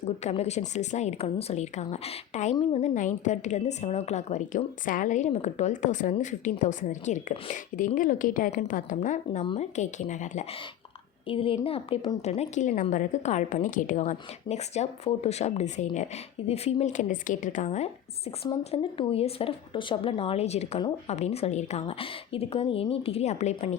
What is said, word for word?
Good communication ஸ்கில்ஸ்லாம் இருக்கணும்னு சொல்லியிருக்காங்க. Timing வந்து நைன் தேர்ட்டிலேருந்து செவன் ஓ கிளாக் வரைக்கும். சேலரி நமக்கு டுவெல் தௌசண்ட்லேருந்து ஃபிஃப்டீன் தௌசண்ட் வரைக்கும் இருக்குது. இது எங்கே லொக்கேட் ஆகிருக்குன்னு பார்த்தோம்னா நம்ம கேகே நகரில். இதில் என்ன அப்ளை பண்ணிட்டோன்னா கீழே நம்பருக்கு கால் பண்ணி கேட்டுக்கோங்க. Next job Photoshop designer. இது ஃபீமேல் கேண்டிடேட்ஸ் கேட்டிருக்காங்க. சிக்ஸ் மந்த்லேருந்து டூ இயர்ஸ் வரை ஃபோட்டோஷாப்பில் நாலேஜ் இருக்கணும் அப்படின்னு சொல்லியிருக்காங்க. இதுக்கு வந்து எனி டிகிரி அப்ளை பண்ணி